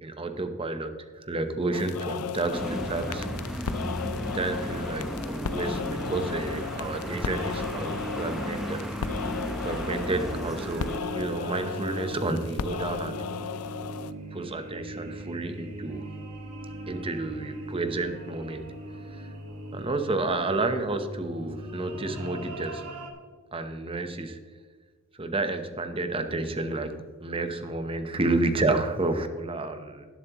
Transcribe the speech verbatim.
in autopilot, like rushing from task to task. Sometimes we might complain because uh, our attention is uh, fragmented. Fragmented also, you know, mindfulness on the other hand puts attention fully into into the present moment, and also uh, allowing us to notice more details and nuances. So that expanded attention like makes moment feel richer, or fuller,